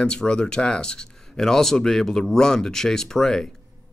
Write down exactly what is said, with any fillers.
for other tasks, and also be able to run to chase prey.